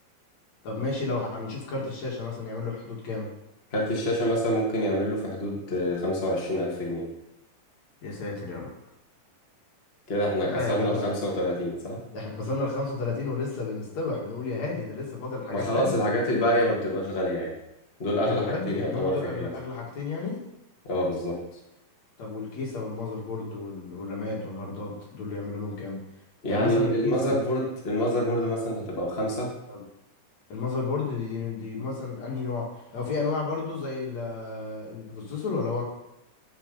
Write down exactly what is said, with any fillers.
طب ماشي، لو هنشوف كارت الشاشة مثلا يعمل له حدود كام؟ كارت الشاشة مثلا ممكن يعمل له في حدود خمسة وعشرين ألف جنيه. يا ساتر يا رب. كده احنا كسرنا ال خمسة وتلاتين صح؟ احنا كسرنا ال خمسة وتلاتين ولسه بنستوعب بنقول يا هادي ده لسه فاضل حاجات. خلاص الحاجات الباقية ما بتبقاش غالية يعني. دول أغلى حاجتين يعتبروا في الجهاز. أغلى حاجتين يعني؟ اه بالظبط. طب والكيسة والمذر بورد والرامات والهاردات دول يعملوا لهم كام؟ يعني المذر بورد المذر بورد مثلا هتبقى بخمسة. المذر بورد دي, دي مثلا أنهي نوع؟ لو في أنواع برضه زي البروسيسور ولا هو؟